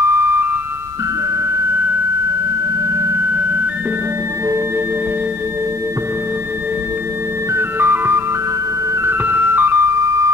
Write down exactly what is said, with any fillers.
(no speech)